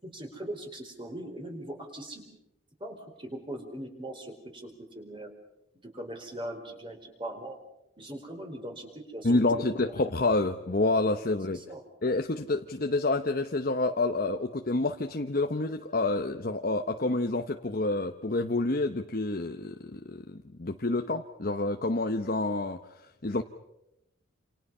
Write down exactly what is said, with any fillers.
Donc c'est une très belle success story. Et même niveau artistique, c'est pas un truc qui repose uniquement sur quelque chose d'éphémère, de commercial, qui vient et qui part. Non. Ils ont vraiment une identité qui est Une assumée. identité propre à eux. Voilà, c'est C'est vrai. ça. Et est-ce que tu t'es tu t'es déjà intéressé genre à- à- à- au côté marketing de leur musique, à, genre à, à comment ils ont fait pour, euh, pour évoluer depuis, euh, depuis le temps? Genre euh, comment ils ont, ils ont